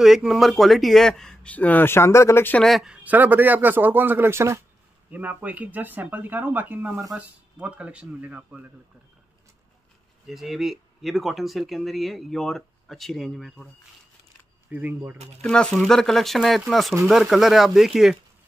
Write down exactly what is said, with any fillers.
तो एक number quality है, शानदार कलेक्शन है। सर बताइए आपका और कौन सा कलेक्शन है? ये मैं आपको एक एक जस्ट सैंपल दिखा रहा हूँ, बाकी में हमारे पास बहुत कलेक्शन मिलेगा आपको अलग अलग तरह का। जैसे ये भी ये भी कॉटन सिल्क के अंदर ही है, ये और अच्छी रेंज में थोड़ा वीविंग बॉर्डर वाला। इतना सुंदर कलेक्शन है, इतना सुंदर कलर है, आप देखिए